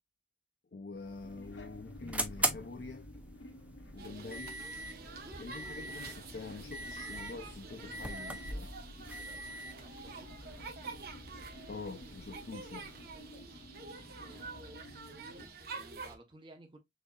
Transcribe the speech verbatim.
و- وممكن كابوريا وجمبري. يعني دي الحاجات اللي انا شفتها، ما شفتش موضوع الصبيط الحي ده بصراحة. اه ما شفتوش لا. وعلى طول يعني كنت